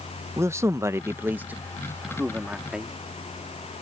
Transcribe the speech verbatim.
Will somebody be pleased to prove 'em happy?